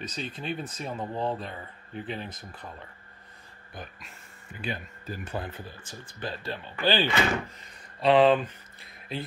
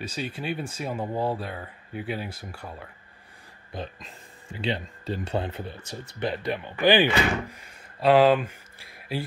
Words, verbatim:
So you can even see on the wall there, you're getting some color. But again, didn't plan for that, so it's a bad demo. But anyway, um, and you